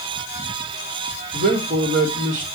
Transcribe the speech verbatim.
Therefore, let me